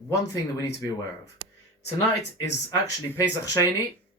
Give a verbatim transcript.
one thing that we need to be aware of. Tonight is actually Pesach Sheni,